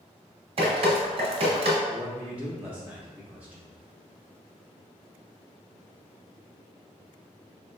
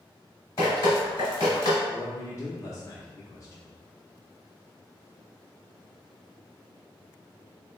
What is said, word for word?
What were you doing last night? We questioned.